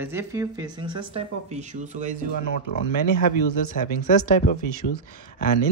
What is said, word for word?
Guys, if you're facing such type of issues, so guys, you are not alone. Many have users having such type of issues, and in